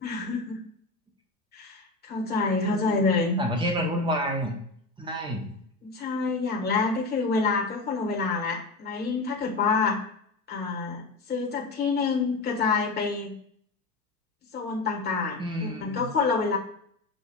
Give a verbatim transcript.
เข้าใจเข้าใจเลยต่างประเทศมันวุ่นวายอ่ะใช่ใช่อย่างแรกก็คือเวลาก็คนละเวลาแหละแล้วยิ่งถ้าเกิดว่าอ่าซื้อจากที่หนึ่งกระจายไปโซนต่างอืๆคือมันก็คนมละเวลา